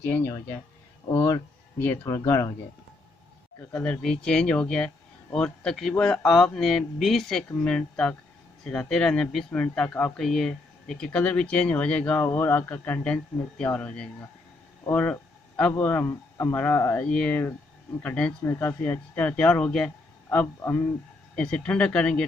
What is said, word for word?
Change हो जाए और ये थोड़ा गाढ़ा हो जाए। का कलर भी चेंज हो गया है और तकरीबन आपने बीस एक मिनट तक सिलाते रहना। बीस मिनट तक आपका ये देखिए कलर भी चेंज हो जाएगा और आपका कंडेंस मिल्क तैयार हो जाएगा। और अब हम हमारा ये कंडेंस मिल्क काफ़ी अच्छी तरह तैयार हो गया है। अब हम इसे ठंडा करेंगे।